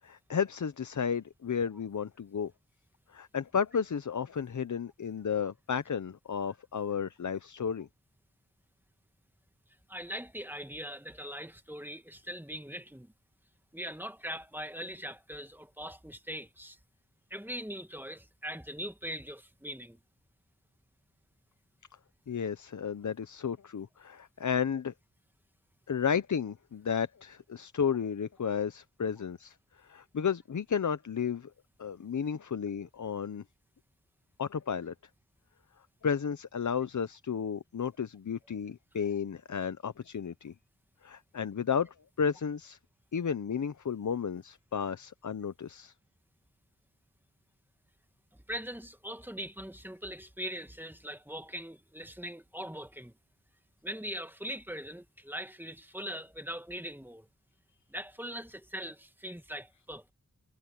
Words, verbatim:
helps us decide where we want to go. And purpose is often hidden in the pattern of our life story. I like the idea that a life story is still being written. We are not trapped by early chapters or past mistakes. Every new choice adds a new page of meaning. Yes, uh, that is so true. And writing that story requires presence because we cannot live uh, meaningfully on autopilot. Presence allows us to notice beauty, pain, and opportunity. And without presence, even meaningful moments pass unnoticed. Presence also deepens simple experiences like walking, listening, or working. When we are fully present, life feels fuller without needing more. That fullness itself feels like purpose.